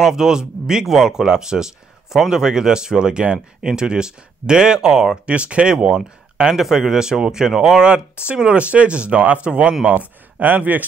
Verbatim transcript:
of those big wall collapses from the Vegades Field again into this. They are, this K one and the Vegades Field volcano are at similar stages now after one month, and we expect